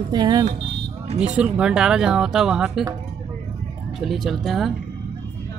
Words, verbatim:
चलते हैं निःशुल्क भंडारा जहाँ होता है वहाँ पे, चलिए चलते हैं।